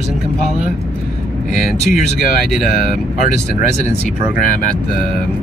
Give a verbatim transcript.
in Kampala. And two years ago, I did a artist in residency program at the